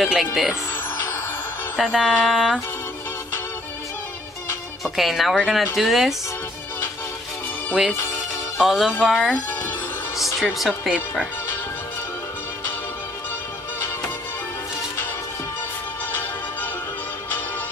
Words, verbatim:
look like this. Ta-da! Okay, now we're gonna do this with all of our strips of paper.